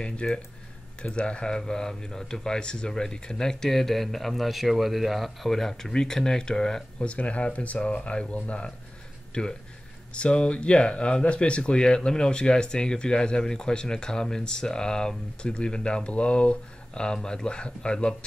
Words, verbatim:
change it because I have um, you know, devices already connected, and I'm not sure whether I would have to reconnect or what's going to happen, so I will not do it. So yeah, uh, that's basically it. Let me know what you guys think. If you guys have any questions or comments, um, please leave them down below. Um, I'd, lo I'd love